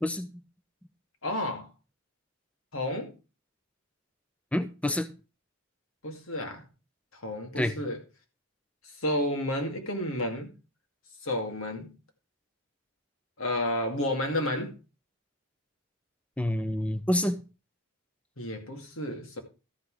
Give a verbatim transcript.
不是，哦，铜嗯，不是，不是啊，铜不对，是，守门一个门，守门，呃，我们的门嗯，不是，也不是，什